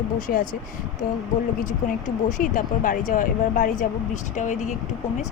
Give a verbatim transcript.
বসে আছে। তো বললো কিছুক্ষণ একটু বসি, তারপর বাড়ি যাওয়া। এবার বাড়ি যাব, বৃষ্টিটাও এদিকে একটু কমেছে।